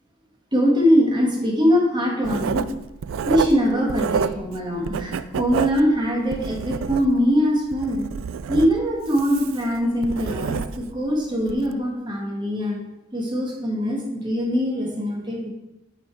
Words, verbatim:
Totally. And speaking of heartwarming, we should never forget Home Alone. Home Alone had that effect on me as well. Even with all the pranks and chaos, the core story about family and resourcefulness really resonated